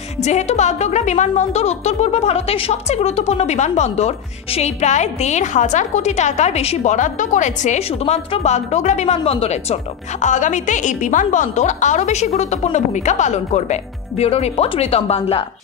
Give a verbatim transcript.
যেহেতু বাগডোগরা বিমানবন্দর উত্তর পূর্ব ভারতের সবচেয়ে গুরুত্বপূর্ণ বিমানবন্দর, সেই প্রায় দেড় হাজার কোটি টাকার বেশি বরাদ্দ করেছে শুধুমাত্র বাগডোগরা বিমানবন্দরের জন্য। আগামীতে এই বিমানবন্দর আরো বেশি গুরুত্বপূর্ণ ভূমিকা পালন করবে। Bureau report, Ritam Bangla.